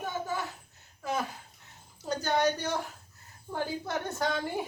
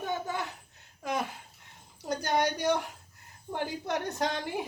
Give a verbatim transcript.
दादा जाए दो, बड़ी परेशानी